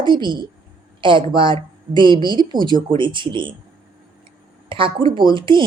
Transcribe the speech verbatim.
দেবী একবার দেবীর পুজো করেছিলেন। ঠাকুর বলতেন,